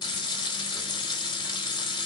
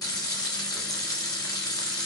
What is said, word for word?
(no speech)